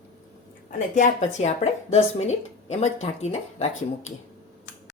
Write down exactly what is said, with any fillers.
અને ત્યાર પછી આપણે દસ મિનિટ એમ જ ઢાંકીને રાખી મૂકીએ.